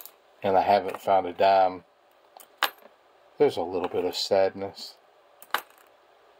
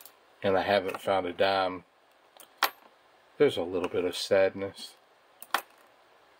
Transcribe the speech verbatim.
and I haven't found a dime, there's a little bit of sadness.